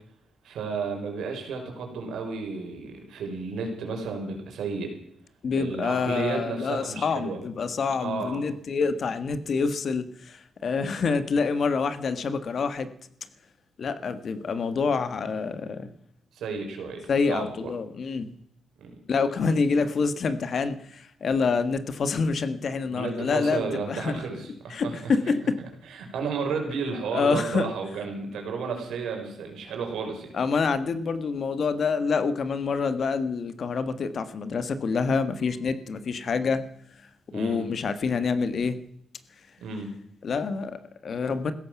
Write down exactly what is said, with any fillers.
فما بيبقاش فيها تقدم قوي. في النت مثلا بيبقى سيء. بيبقى العقليات لا، نفسها مش صعب، حلوة. بيبقى صعب، اه. النت يقطع، النت يفصل. آه، تلاقي مرة واحدة الشبكة راحت. لا، بتبقى موضوع آه، سيء شوية، سيء على صعب برضه. طول. مم. مم. لا، وكمان يجي لك في وسط الامتحان، يلا النت فصل مش هنمتحن النهارده. النت لا لا، فاصل، بتبقى الامتحان خلص. انا مريت بيه الحوار ده اه. الصراحة، وكان تجربة نفسية مش مش حلوة خالص يعني. اما انا عديت برضو الموضوع ده. لا، وكمان مرة بقى الكهرباء تقطع في المدرسة كلها، مفيش نت مفيش حاجة، امم. ومش عارفين هنعمل ايه. امم. لا، ربنا